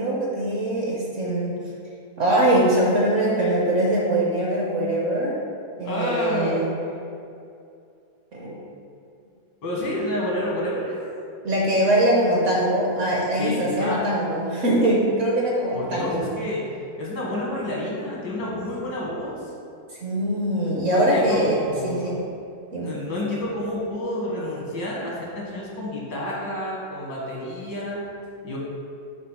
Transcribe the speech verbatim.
know de, este, ay, son películas que me enteré de Whenever, Wherever. Ah. Eh, Pues sí, es una bolero, whatever. la que baila como tango. Ay, ahí está, Sí, se llama ah, tango. Creo que era como por Dios, es tango. que es una buena bailarina, tiene una muy buena voz. Sí, y No ahora que, sí, entiendo, sí, dime. no entiendo cómo pudo renunciar a hacer canciones con guitarra, con batería. Yo